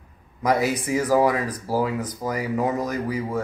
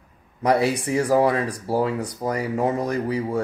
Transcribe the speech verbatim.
My A C is on and it's blowing this flame. Normally we would